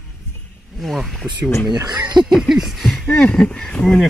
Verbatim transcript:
О, откусил меня.